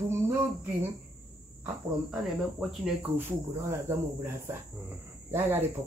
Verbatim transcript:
Bumnobin upon an element watching a kufu, but on a damo brasa. That got a